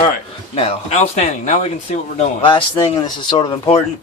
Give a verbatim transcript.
Alright. Now. Outstanding. Now we can see what we're doing. Last thing, and this is sort of important,